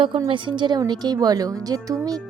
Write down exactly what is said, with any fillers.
তখন মেসেঞ্জারে অনেকেই বলো যে তুমি